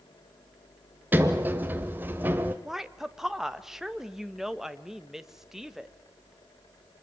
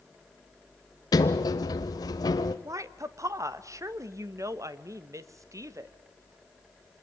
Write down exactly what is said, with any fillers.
Why, Papa, surely you know I mean Miss Stevens.